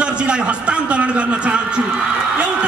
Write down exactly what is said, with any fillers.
उत्तरजीलाई हस्तान्तरण गर्न चाहन्छु। एउटा